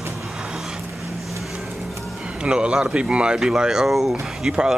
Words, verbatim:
I know a lot of people might be like, oh, you probably